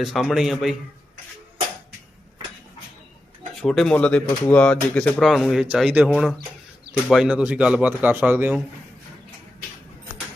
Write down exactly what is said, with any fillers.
सामने ही आ भाई छोटे मुੱਲ ਦੇ ਪਸ਼ੂ ਆ। ਜੇ ਕਿਸੇ ਭਰਾ ਨੂੰ ਇਹ ਚਾਹੀਦੇ ਹੋਣ ਤੇ ਬਾਈ ਨਾਲ ਤੁਸੀਂ ਗੱਲਬਾਤ ਕਰ ਸਕਦੇ ਹੋ।